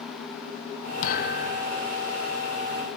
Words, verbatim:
(no speech)